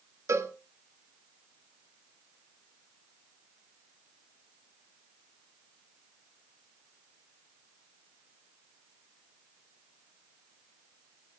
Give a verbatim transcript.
(no speech)